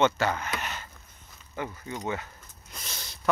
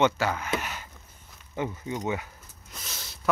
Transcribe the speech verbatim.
잡았다. 아이고, 이거 뭐야.